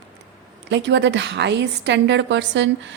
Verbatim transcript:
like you are that high standard person